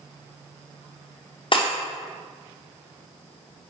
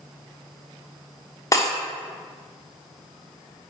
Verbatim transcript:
(no speech)